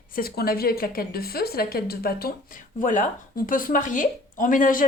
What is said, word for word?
C'est ce qu'on a vu avec la quête de feu, c'est la quête de bâton. Voilà, on peut se marier, emménager